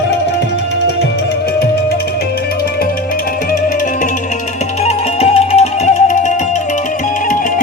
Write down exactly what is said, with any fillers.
(no speech)